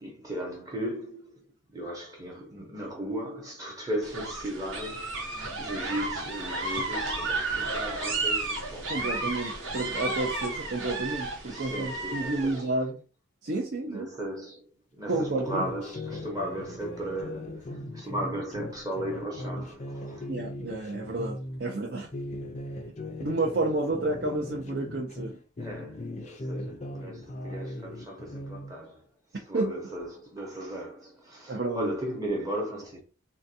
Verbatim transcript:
E tirando que eu acho que na rua, se tu tivesse necessidade, jiu-jitsu, completamente, autodefesa, completamente, e mobilizar. Sim, sim. Nessas, nessas porradas costuma haver sempre, costuma haver sempre pessoal aí para os chãos. Yeah, é, é verdade, é verdade. De uma forma ou de outra acaba sempre por acontecer. É, ou seja, o resto de gajos que estão no chão tem sempre vantagem. Se for dessas, dessas artes. É verdade. Olha, eu tenho que me ir embora, Francisco.